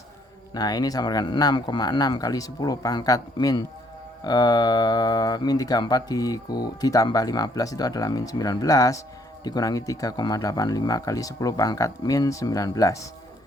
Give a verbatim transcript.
Nah ini sama dengan enam koma enam kali sepuluh pangkat min eh, min tiga puluh empat di, ditambah lima belas itu adalah min sembilan belas, dikurangi tiga koma delapan lima kali sepuluh pangkat min sembilan belas.